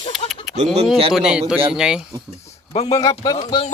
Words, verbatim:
เบิ่งเบิ่งแขนตัวนี้ตัวนี้ไงเบิ่งเบิ่งครับเบิ่งเบิ่ง